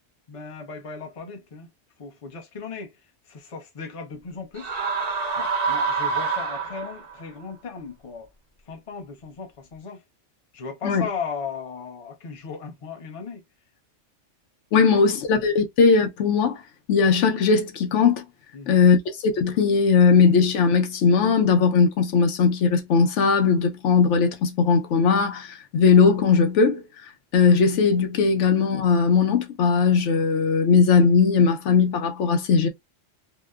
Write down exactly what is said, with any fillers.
Ben, bye bye la planète. Hein. Faut, faut dire ce qu'il en est. Ça, ça se dégrade de plus en plus. Moi, je vois ça à très long, très grand terme, quoi. cent ans, deux cents ans, trois cents ans. Je vois pas ça Oui. à, à quinze jours, un mois, une année. Oui, moi aussi, la vérité, euh, pour moi, il y a chaque geste qui compte. Mhm. Euh, j'essaie de trier euh, mes déchets un maximum, d'avoir une consommation qui est responsable, de prendre les transports en commun, vélo quand je peux. Euh, j'essaie d'éduquer également euh, mon entourage, euh, mes amis et ma famille par rapport à ces gestes.